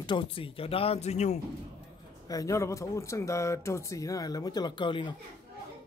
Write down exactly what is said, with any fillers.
trâu xì cho đa gì nhung nhớ là bắt thấu chân ta trâu xì này là mới cho là cơ đi nào